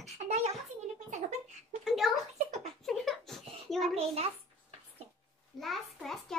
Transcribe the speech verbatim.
Ang daya ko sinilip ko yung sagot. Ang gawa ko yung sagot. You want to play last? Last question.